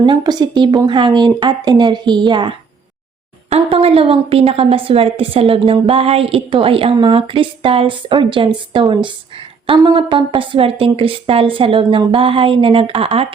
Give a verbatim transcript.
ng positibong hangin at enerhiya. Ang pangalawang pinakamaswerte sa loob ng bahay, ito ay ang mga crystals or gemstones. Ang mga pampaswerteng kristal sa loob ng bahay na nag-aakit